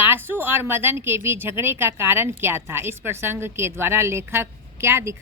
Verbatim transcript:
आशु और मदन के बीच झगड़े का कारण क्या था? इस प्रसंग के द्वारा लेखक क्या दिखा